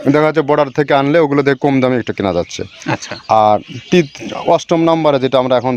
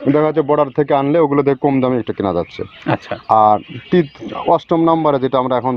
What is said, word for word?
দেখা যাচ্ছে বর্ডার থেকে আনলে ওগুলো দিয়ে কম দামে একটু কেনা যাচ্ছে। আচ্ছা। আর অষ্টম নাম্বারে যেটা আমরা এখন